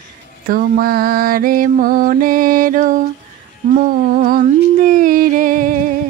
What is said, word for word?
তোমার মনেরও মন্দিরে।